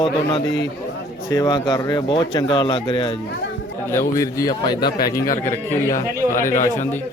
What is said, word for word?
ਬਹੁਤ ਉਹਨਾਂ ਦੀ ਸੇਵਾ ਕਰ ਰਹੇ, ਬਹੁਤ ਚੰਗਾ ਲੱਗ ਰਿਹਾ ਜੀ। ਲਿਓ ਵੀਰ ਜੀ, ਆਪਾਂ ਇਦਾਂ ਪੈਕਿੰਗ ਕਰਕੇ ਰੱਖੀ ਹੋਈ ਆ ਸਾਰੇ ਰਾਸ਼ਨ ਦੀ।